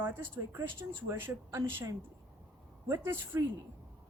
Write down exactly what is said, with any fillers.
artist where Christians worship unashamedly. Witness freely